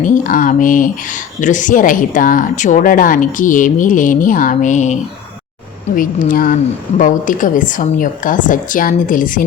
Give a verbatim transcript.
అని ఆమె, దృశ్యరహిత, చూడడానికి ఏమీ లేని ఆమె. విజ్ఞాన్ భౌతిక విశ్వం యొక్క సత్యాన్ని తెలిసిన